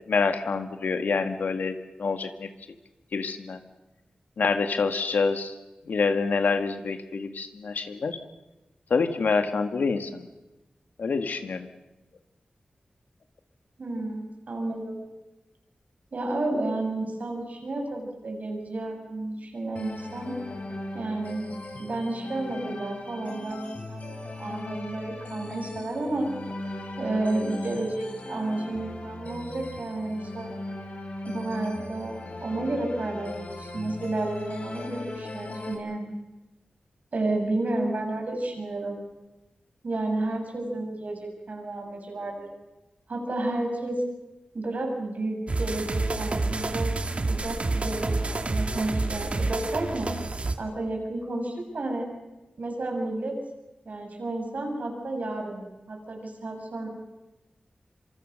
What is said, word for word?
meraklandırıyor. Yani böyle ne olacak, ne bitecek gibisinden. Nerede çalışacağız, ileride neler bizi bekliyor gibisinden şeyler. Tabii ki meraklandırıyor insanı. Öyle düşünüyorum. Hmm, anladım. Ya öyle yani insan düşünüyor tabii de geleceği hakkında düşünen insan yani ben hiç görmedim zaten ondan anlamda kalmayı sever ama e, bir gelecek amacım ne olacak yani insan bu hayatta ona göre karar verir. Nasıl ilerleyeceğini ona göre düşünüyorsun yani. E, bilmiyorum ben öyle düşünüyorum. Yani herkesin gelecek planı ve amacı vardır. Hatta herkes bırak büyük gelecek planı, uzak bir gelecek planı konuşuyor. Uzaktan mı? Aslında yakın konuştuk da hani mesela millet yani çoğu insan hatta yarın, hatta bir saat sonra